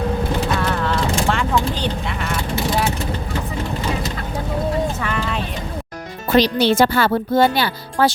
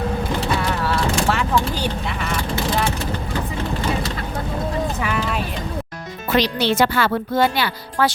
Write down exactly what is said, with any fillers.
หมู่บ้านท้องถิ่นนะคะเพื่อนๆใช่คลิปนี้จะพาเพื่อนๆเนี่ยมา